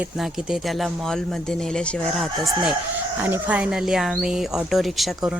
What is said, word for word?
आहेत ना की ते त्याला मॉलमध्ये नेल्याशिवाय राहतच नाही. आणि फायनली आम्ही ऑटो रिक्षा करून